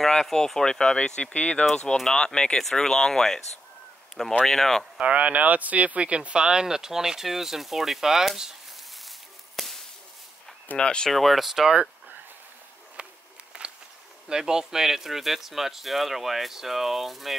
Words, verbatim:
Rifle forty-five A C P, those will not make it through long ways. The more you know. Alright, now let's see if we can find the twenty-twos and forty-fives. I'm not sure where to start. They both made it through this much the other way, so maybe